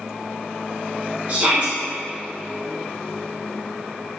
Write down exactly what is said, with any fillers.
Shit!